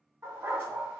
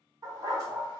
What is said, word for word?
(no speech)